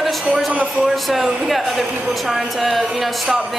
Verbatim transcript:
The scores on the floor, so we got other people trying to, you know, stop them.